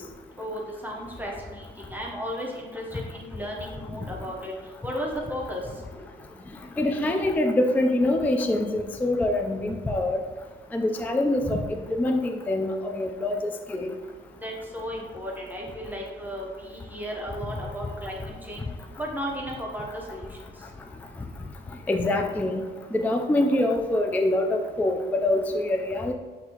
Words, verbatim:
Oh, this sounds fascinating. I am always interested in learning more about it. What was the focus? It highlighted different innovations in solar and wind power and the challenges of implementing them on a larger scale. That's so important. I feel like uh, we hear a lot about climate change, but not enough about the solutions. Exactly. The documentary offered a lot of hope but also a reality